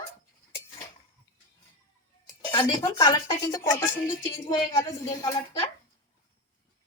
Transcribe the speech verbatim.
আর দেখুন কালারটা কিন্তু কত সুন্দর চেঞ্জ হয়ে গেল দুধের কালারটা।